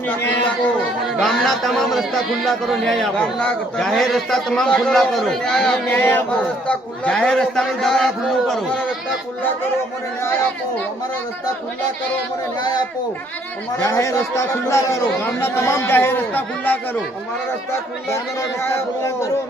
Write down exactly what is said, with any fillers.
ગામના તમામ રસ્તા ખુલ્લા કરો, ન્યાય આપો. જાહેર રસ્તા તમામ ખુલ્લા કરો, ન્યાય આપો. જાહેર રસ્તાનું દબાણ ખુલ્લું કરો. રસ્તા ખુલ્લા કરો, અમને ન્યાય આપો. અમારા રસ્તા ખુલ્લા કરો, અમને ન્યાય આપો. જાહેર રસ્તા ખુલ્લા કરો, ગામના તમામ જાહેર રસ્તા ખુલ્લા કરો. અમારા રસ્તા ખુલ્લા કરો, ન્યાય આપો.